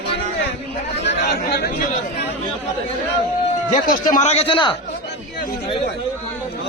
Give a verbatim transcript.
যে কষ্টে মারা গেছে না